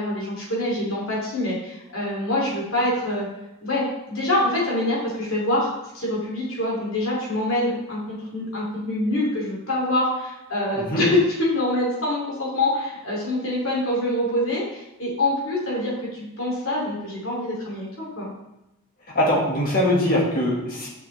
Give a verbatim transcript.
des gens que je connais, j'ai de l'empathie, mais heu, moi je veux pas être, heu ouais, déjà en fait ça m'énerve parce que je vais voir ce qu'ils republient, tu vois? Donc déjà tu m'emmènes un contenu un contenu nul que je veux pas voir, heu, Mmh mh. tu tu me l'emmènes sans mon consentement, heu, sur mon téléphone quand je vais me reposer et en plus ça veut dire que tu penses ça, donc j'ai pas envie d'être amie avec toi, quoi. Attends, donc ça veut dire que si